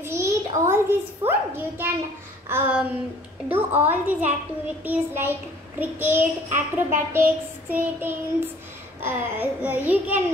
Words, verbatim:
If you eat all this food, you can um, do all these activities like cricket, acrobatics, skatings. Uh, you can